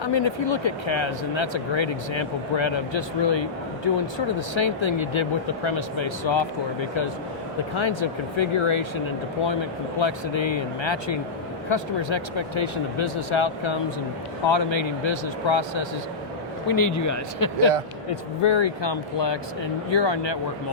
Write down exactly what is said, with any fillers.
I mean, if you look at Kaz, and that's a great example, Brett, of just really doing sort of the same thing you did with the premise-based software, because the kinds of configuration and deployment complexity and matching customers' expectation of business outcomes and automating business processes, we need you guys. Yeah. It's very complex, and you're our network model.